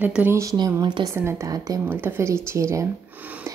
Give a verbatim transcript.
Le dorim și noi multă sănătate, multă fericire